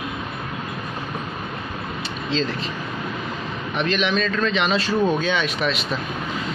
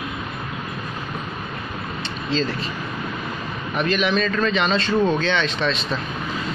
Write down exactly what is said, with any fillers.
ये देखिए अब ये लैमिनेटर में जाना शुरू हो गया आहिस्ता आहिस्ता।